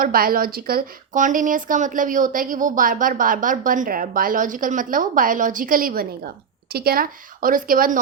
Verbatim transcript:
और biological. Continuous का मतलब ये होता है कि वो बार बार बार बार बन रहा है, बायोलॉजिकल मतलब वो बायोलॉजिकली बनेगा, ठीक है ना। और उसके बाद